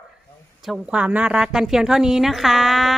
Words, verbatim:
ชมความน่ารักกันเพียงเท่านี้นะคะ